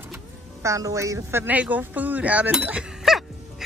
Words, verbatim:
Found a way to finagle food out of the